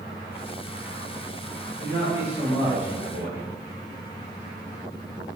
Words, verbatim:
Do not be so much.